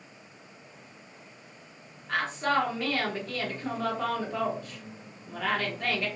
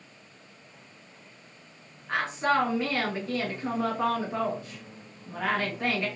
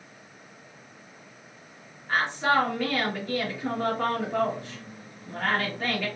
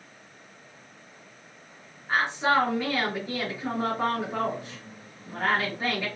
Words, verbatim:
I saw men begin to come up on the porch, but I didn't think